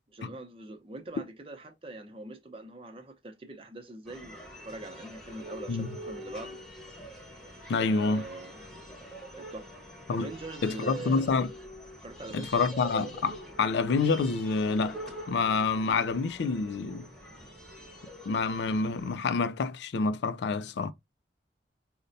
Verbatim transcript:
مش هتقعد في ذوق. وانت بعد كده حتى يعني هو ميزته بقى ان هو عرفك ترتيب الاحداث ازاي، تتفرج على انهي فيلم الاول عشان تفهم اللي بعده. ايوه. تحفه. طب افنجرز اتفرجت مثلا، اتفرجت على افنجرز. اتفرجت على على الافينجرز. لا، ما ما عجبنيش ال... ما ما ما, ما, ما ارتحتش لما اتفرجت عليه الصراحة.